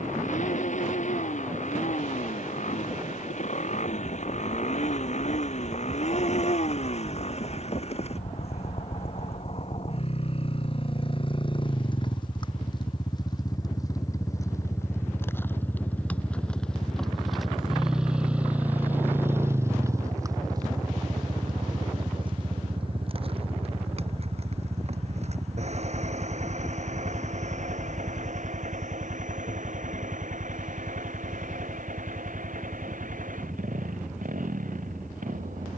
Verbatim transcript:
(no speech)